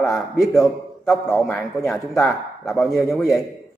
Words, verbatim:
là biết được tốc độ mạng của nhà chúng ta là bao nhiêu nha quý vị.